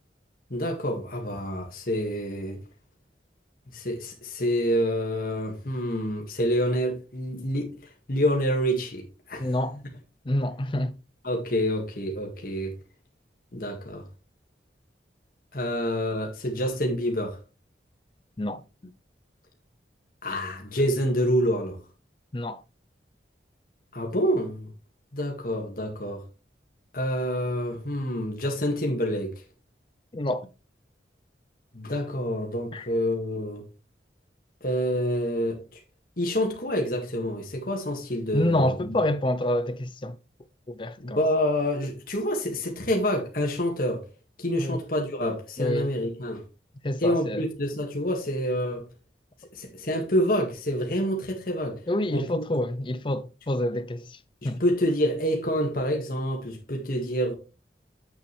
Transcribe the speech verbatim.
D'accord. Ah bah, c'est c'est c'est euh, hmm, c'est Lionel Li- Lionel Richie. Non, non. Ok, ok, ok. D'accord. Euh, c'est Justin Bieber. Non, Ah, Jason Derulo alors. non. Ah bon? D'accord, d'accord. Euh, hmm, Justin Timberlake. Non. D'accord, donc euh, euh, tu- il chante quoi exactement? Et c'est quoi son style Non, je de... peux pas répondre à ta question ouverte comme ça. Bah, je- tu vois, c'est c'est très vague. Un chanteur qui ne Oui, chante pas du rap, c'est un oui, Américain. c'est Et ça. en C'est... plus de ça, tu vois, c'est euh, c'est c'est un peu vague. C'est vraiment très très vague. Oui, il faut Donc, trouver. Il faut poser des questions. je peux te dire Akon par exemple. Je peux te dire